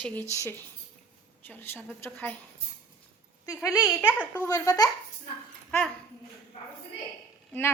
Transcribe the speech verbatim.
গেছি। চলো শরবতটা খাই। তুই খেলি এটা একটু বেলপাতা? হ্যাঁ না।